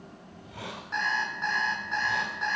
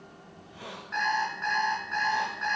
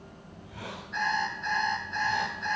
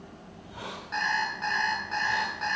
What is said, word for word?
(no speech)